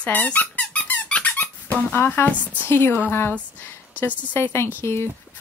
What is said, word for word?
says, from our house to your house, just to say thank you